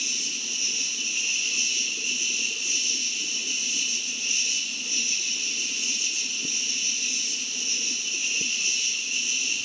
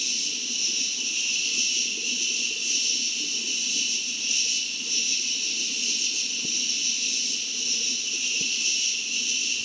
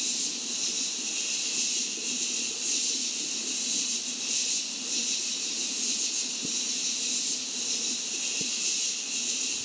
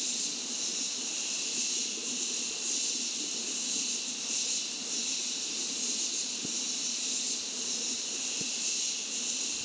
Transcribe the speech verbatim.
(no speech)